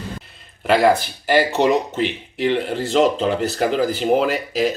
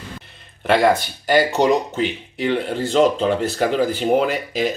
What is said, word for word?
Ragazzi, eccolo qui, il risotto alla pescatora di Simone è